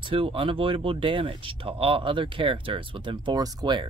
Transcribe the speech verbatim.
two unavoidable damage to all other characters within four squares.